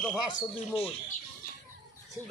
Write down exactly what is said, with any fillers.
The vast of the moon.